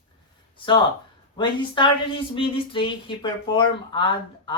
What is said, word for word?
So, when he started his ministry, he performed an